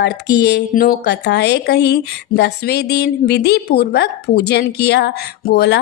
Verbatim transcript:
व्रत किए, नौ कथाएं कही, दसवें दिन विधि पूर्वक पूजन किया, गोला